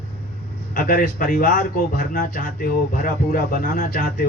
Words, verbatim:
अगर इस परिवार को भरना चाहते हो, भरा पूरा बनाना चाहते हो,